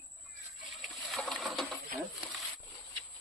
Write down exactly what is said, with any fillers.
(no speech)